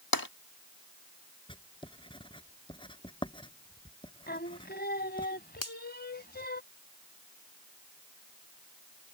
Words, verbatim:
I'm good at